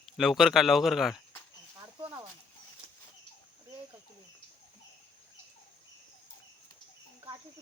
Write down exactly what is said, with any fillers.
लवकर काढ लवकर काढ. काढतो ना वाला. अरे कचली. काठी